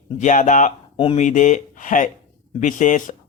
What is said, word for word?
ज़्यादा उम्मीदें है। विशेष